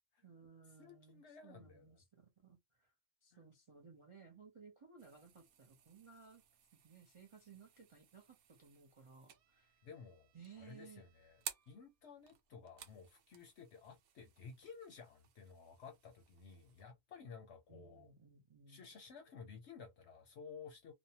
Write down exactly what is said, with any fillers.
う通ーん、勤が嫌なんだよな。そうなんですよな。そうそう。でもね、本当にコロナがなかったら、こんな、ね、生活になってた、なかったと思うから。でも、あれですよね。インターネットがもう普及しててあってできんじゃんっていうのが分かった時に、やっぱりなんかこう、出社しなくてもできんだったら、そうして